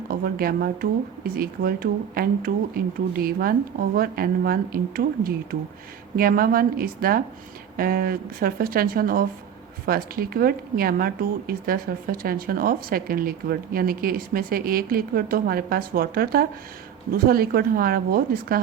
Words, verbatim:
over gamma two is equal to N two into D one over N one into G two. Gamma one is the uh, surface tension of first liquid, gamma two is the surface tension of second liquid. यानी कि इसमें से एक liquid तो हमारे पास water था, दूसरा liquid हमारा वो जिसका